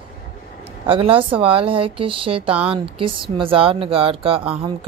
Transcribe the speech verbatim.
अगला सवाल है कि शैतान किस मज़ार नगार का अहम